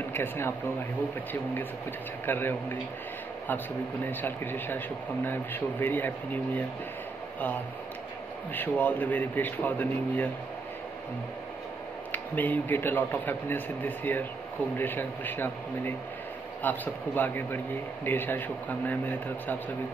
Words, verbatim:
कैसे हैं आप लोग? आई होप अच्छे होंगे, सब कुछ अच्छा कर रहे होंगे। आप सभी को नए साल की ढेर सारी शुभकामनाएं। Wish you very happy new year. Wish you all the very best for the new year. May you get a lot of happiness in this year. खूब ढेर सारी खुशियाँ आपको मिले। आप सब खूब आगे बढ़िए। ढेर सारी शुभकामनाएं मेरे तरफ से आप सभी को।